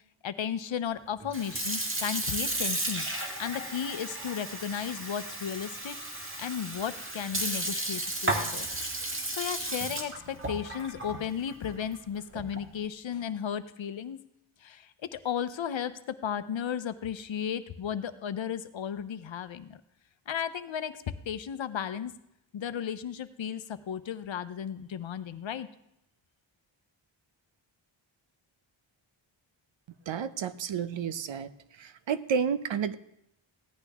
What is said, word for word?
Attention or affirmation can create tension, and the key is to recognize what's realistic and what can be negotiated together. So, yeah, sharing expectations openly prevents miscommunication and hurt feelings. It also helps the partners appreciate what the other is already having. And I think when expectations are balanced, the relationship feels supportive rather than demanding, right? That's absolutely you said. I think another